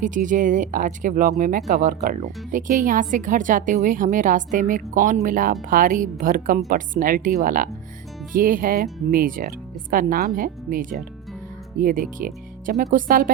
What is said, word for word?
चीज़ें आज के व्लॉग में मैं कवर कर लूँ। देखिए, यहाँ से घर जाते हुए हमें रास्ते में कौन मिला, भारी भरकम पर्सनैलिटी वाला। ये है मेजर, इसका नाम है मेजर। ये देखिए, जब मैं कुछ साल